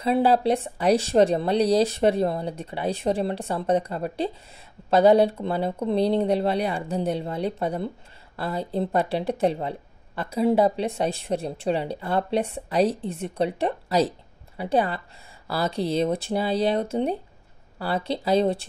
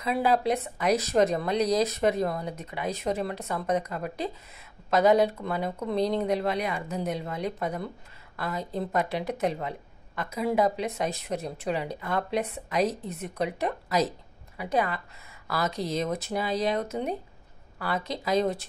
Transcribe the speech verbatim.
అఖండ plus ఐశ్వర్యం, మళ్ళీ ఐశ్వర్యం అన్నది ఇక్కడ ఐశ్వర్యం అంటే సంపద కాబట్టి పదాలకు మనకు మీనింగ్ తెలవాలి, అర్థం తెలవాలి, పదం ఇంపార్టెంట్ తెలవాలి. అఖండ ప్లస్ ఐశ్వర్యం చూడండి, ఆ plus I is equal to I అంటే ఆకి ఏ వచ్చినా ఐ అవుతుంది, ఆకి ఐ వచ్చి